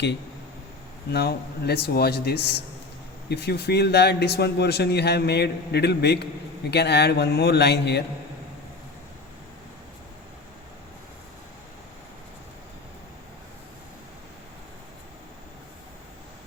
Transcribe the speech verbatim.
Okay, now let's watch this. If you feel that this one portion you have made little big, you can add one more line here.